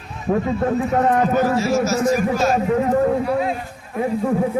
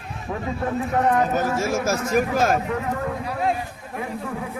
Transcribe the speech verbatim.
প্রতিদ্বন্দ্বিতারা